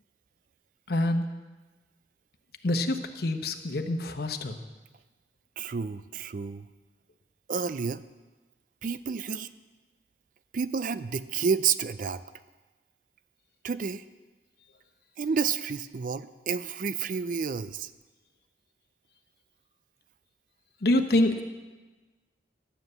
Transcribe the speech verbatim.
And the shift keeps getting faster. True, true. Earlier, people used people had decades to adapt. Today, industries evolve every few years. Do you think